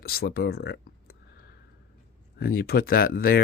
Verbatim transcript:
slip over it. And you put that there.